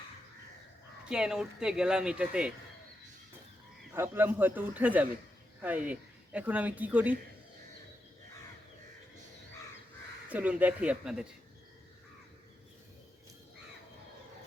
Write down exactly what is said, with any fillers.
কেন উঠতে গেলাম এটাতে, ভাবলাম হয়তো উঠে যাবে। হায় রে, এখন আমি কি করি? চলুন দেখি আপনাদের।